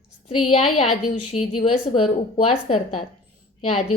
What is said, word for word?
स्त्रिया या दिवशी दिवसभर उपवास करतात. या दिवशी